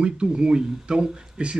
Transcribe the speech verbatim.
muito ruim. Então, esse